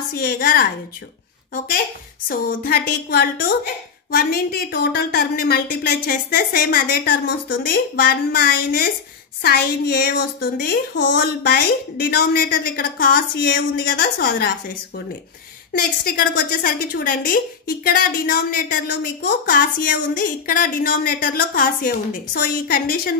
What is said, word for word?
సిఏగా రాయొచ్చు. Okay, so that equal to one ఇంటి total term ని మల్టిప్లై చేస్తే సేమ్ అదే టర్మ్ వస్తుంది. వన్ మైనస్ సైన్ ఏ వస్తుంది హోల్ బై డినామినేటర్ ఇక్కడ కాస్ ఏ ఉంది కదా, సో అది రాసేసుకోండి. నెక్స్ట్ ఇక్కడికి వచ్చేసరికి చూడండి, ఇక్కడ డినామినేటర్ లో మీకు కాస్ ఏ ఉంది, ఇక్కడ డినామినేటర్ లో కాస్ ఏ ఉంది. సో ఈ కండిషన్